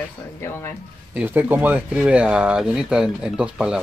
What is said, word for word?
Eso, ¿Y usted cómo describe a Dianita en, en dos palabras?